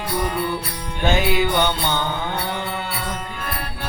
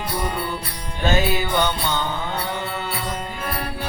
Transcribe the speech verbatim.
గురు దైవమా